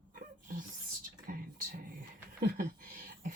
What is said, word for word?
just going to, a